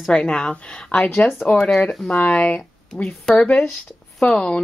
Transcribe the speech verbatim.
right now. I just ordered my refurbished phone